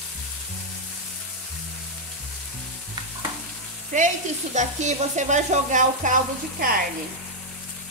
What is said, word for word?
Feito isso daqui, você vai jogar o caldo de carne.